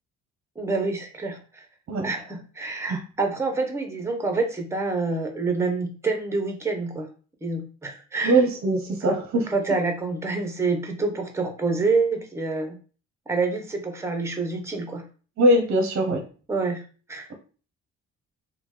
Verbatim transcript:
Bah oui, c'est clair. Ouais. Après, en fait, oui, disons qu'en fait, c'est pas, heu, le même thème de week-end, quoi, disons. Oui, c'est c'est Quand ça. quand tu es à la campagne, c'est plutôt pour te reposer et puis, heu, à la ville, c'est pour faire les choses utiles, quoi. Oui, bien sûr, ouais. Ouais.